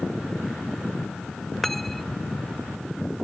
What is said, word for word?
(no speech)